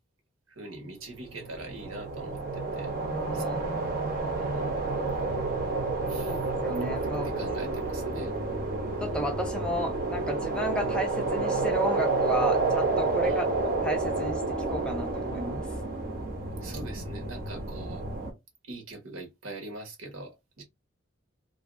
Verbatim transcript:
風に導けたらいいなと思ってて、そうって考えてますね。ちょっと私もなんか自分が大切にしてる音楽はちゃんとこれから大切にして聴こうかなと思います。そうですね。なんかこういい曲がいっぱいありますけど、